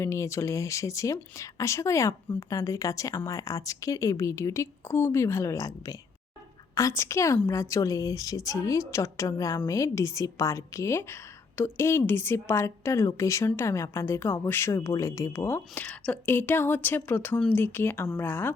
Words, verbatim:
নিয়ে চলে এসেছি। আশা করি আপনাদের কাছে আমার আজকের এই ভিডিওটি খুবই ভালো লাগবে। আজকে আমরা চলে এসেছি চট্টগ্রামে ডিসি পার্কে। তো এই ডিসি পার্কটার লোকেশনটা আমি আপনাদেরকে অবশ্যই বলে দেব। তো এটা হচ্ছে প্রথম দিকে আমরা